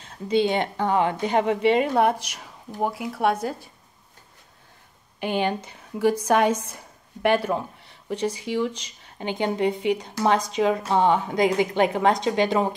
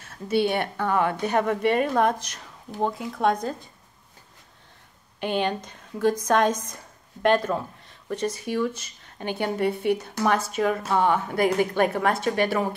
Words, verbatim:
They, uh, they have a very large walk-in closet and good size bedroom, which is huge, and it can be fit master, uh, like, like, like a master bedroom